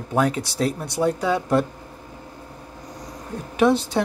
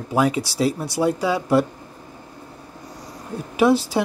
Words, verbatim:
blanket statements like that, but it does tend